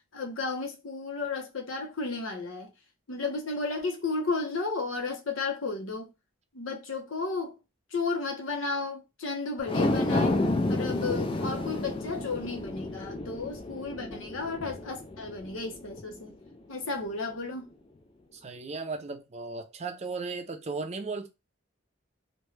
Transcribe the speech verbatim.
अब गाँव में स्कूल और अस्पताल खुलने वाला है। मतलब उसने बोला कि स्कूल खोल दो और अस्पताल खोल दो, बच्चों को चोर मत बनाओ, चंदू भले बनाए, पर अब और कोई बच्चा चोर नहीं बनेगा, तो स्कूल बनेगा और अस्पताल बनेगा इस पैसों से, ऐसा बोला। बोलो सही है, मतलब वो अच्छा चोर है तो चोर नहीं बोल